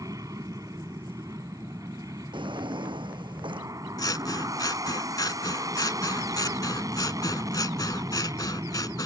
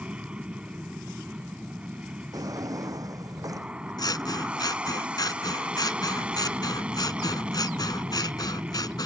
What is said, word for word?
(no speech)